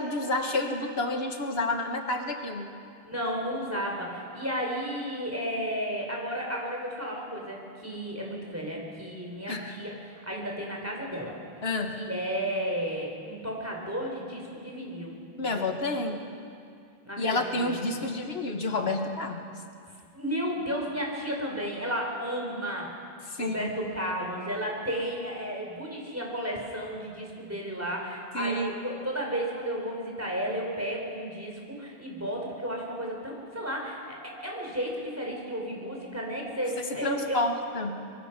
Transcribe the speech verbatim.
de usar cheio de botão e a gente não usava na metade daquilo. Não, não usava. E aí, é, agora, agora eu vou te falar uma coisa que é muito velha, que minha tia ainda tem na casa dela, ah. que é um tocador de disco de vinil. Minha avó tem. Na e ela tem uns discos de vinil, de Roberto Carlos. Meu Deus, minha tia também, ela ama Sim. Roberto Carlos, ela tem é, bonitinha a coleção de disco dele lá. Sim. Aí toda vez quando eu vou visitar ela, eu pego um disco e boto, porque eu acho uma coisa tão, sei lá, é, é um jeito diferente de ouvir música, né? Que você, você se transporta.